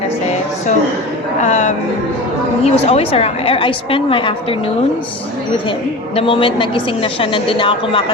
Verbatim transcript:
Kasi. So, um, he was always around. I spend my afternoons with him. The moment nagising na siya, nandun na ako kumakain.